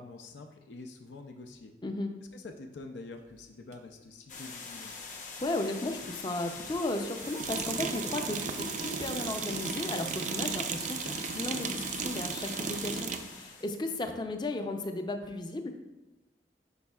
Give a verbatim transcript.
simple et souvent négocié. Mmh. Est-ce que ça t'étonne d'ailleurs que ces débats restent si peu utilisés? Ouais, honnêtement, je trouve ça plutôt euh, surprenant parce qu'en fait, on croit que tout est super bien organisé, alors qu'au final, j'ai l'impression qu'il y a plein de discussions derrière chaque publication. Est-ce que certains médias y rendent ces débats plus visibles?